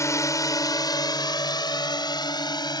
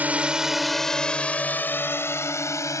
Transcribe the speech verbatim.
(no speech)